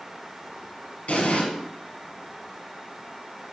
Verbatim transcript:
(no speech)